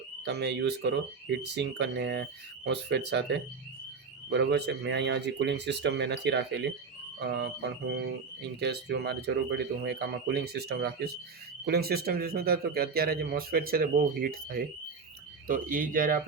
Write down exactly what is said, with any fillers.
તમે યુઝ કરો heat sink અને મોસ્ફેટ સાથે, બરાબર છે. મેં અહીંયા હજી કુલિંગ સિસ્ટમ મેં નથી રાખેલી, પણ હું ઇન કેસ જો મારે જરૂર પડી તો હું એક આમાં કુલિંગ સિસ્ટમ રાખીશ. કુલિંગ સિસ્ટમ જે શું થતું કે અત્યારે જે મોસ્ફેટ છે તે બહુ હીટ થાય, તો એ જ્યારે આપણે